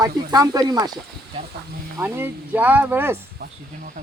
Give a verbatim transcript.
पाठी काम करी माशा आणि ज्या वेळेस